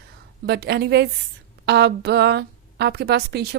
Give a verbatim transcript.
but anyways अब uh, आपके पास पीछे